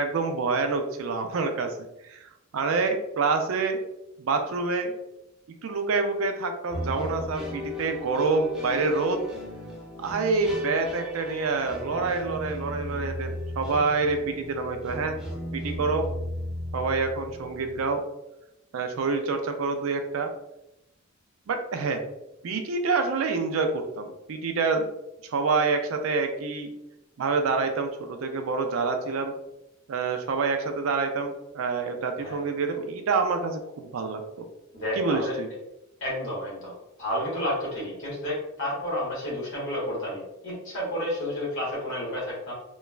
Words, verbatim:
একদম ভয়ানক ছিল আমার কাছে। আরে ক্লাসে বাথরুমে একটু লুকায় লুকায় থাকতাম, যেমন আসলাম পিটিতে গরম বাইরে রোদ, আই ব্যাট একটা নিয়ে লড়াই লড়াই লড়াই লড়াই সবাই পিটিতে নামাইতো। হ্যাঁ পিটি করো, সবাই এখন সঙ্গীত গাও, শরীর চর্চা করো দুই একটা। বাট হ্যাঁ পিটিটা আসলে এনজয় করতাম। পিটিটা সবাই একসাথে একই ভাবে দাঁড়াইতাম, ছোট থেকে বড় যারা ছিলাম সবাই একসাথে দাঁড়াইতাম, জাতীয় সঙ্গীত গাইতাম। এটা আমার কাছে খুব ভালো লাগতো। কি বলিস তুই? একদম একদম ভালো কিন্তু লাগতো ঠিকই, কিন্তু দেখ তারপর আমরা সেই দুষ্টামিগুলো করতাম, ইচ্ছা করে শুধু শুধু ক্লাসের কোনায় লুকায় থাকতাম।